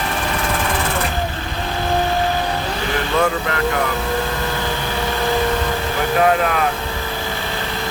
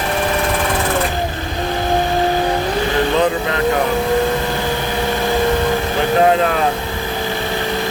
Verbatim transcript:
And then load her back up. But that, uh,